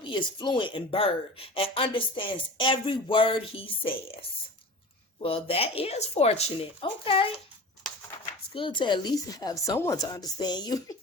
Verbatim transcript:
He is fluent in Bird and understands every word he says. Well, that is fortunate. Okay. It's good to at least have someone to understand you.